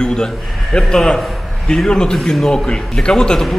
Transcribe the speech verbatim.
Это перевернутый бинокль. Для кого-то это